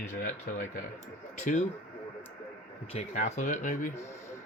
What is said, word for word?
Change that to like a two. Take half of it maybe.